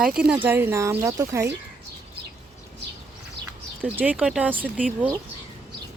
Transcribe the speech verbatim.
খাই কি না জানি না, আমরা তো খাই। তো যে কয়টা আছে দিব,